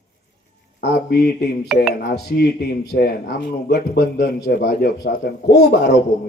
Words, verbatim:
આ બી ટીમ છે, આ સી ટીમ છે, આમનું ગઠબંધન છે ભાજપ સાથે, ખૂબ આરોપો